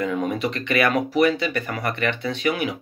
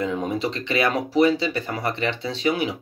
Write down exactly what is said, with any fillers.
En el momento que creamos puente empezamos a crear tensión y nos